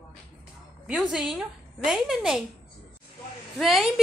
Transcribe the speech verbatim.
Billzinho, vem, neném. Vem,